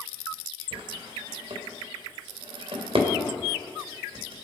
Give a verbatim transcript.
(no speech)